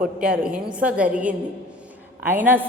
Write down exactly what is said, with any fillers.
కొట్టారు, హింస జరిగింది. అయినా